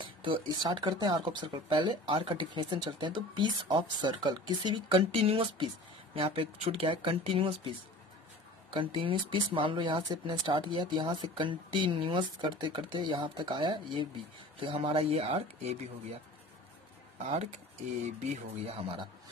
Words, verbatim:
तो स्टार्ट करते हैं आर्क ऑफ सर्कल। पहले आर्क का डिफिनेशन चलते हैं। तो पीस ऑफ सर्कल, किसी भी कंटिन्यूअस पीस, यहाँ पे छूट गया है कंटिन्यूअस पीस। कंटिन्यूअस पीस मान लो यहाँ से अपने स्टार्ट किया तो यहाँ से कंटिन्यूअस करते करते यहाँ तक आया ये बी, तो हमारा ये आर्क ए बी हो गया, आर्क ए बी हो गया हमारा।